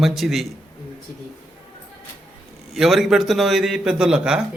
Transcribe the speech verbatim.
మంచిది. ఎవరికి పెడుతున్నావు ఇది? పెద్దోళ్ళకా?